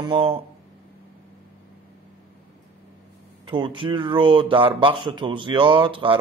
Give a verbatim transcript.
ما توکیل رو در بخش توضیحات قرار